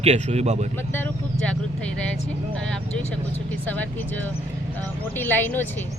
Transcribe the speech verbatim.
કહેશો એ બાબતે? મતદારો ખૂબ જાગૃત થઈ રહ્યા છે. આપ જોઈ શકો છો કે સવારથી જ મોટી લાઈનો છે